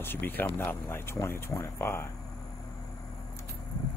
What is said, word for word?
It should be coming out in like twenty twenty-five.